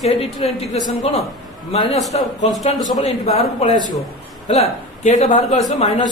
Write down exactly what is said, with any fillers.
केडिटर integration कौन minus टा constant सब बाहर को पड़े आसो है के बाहर को आस माइनस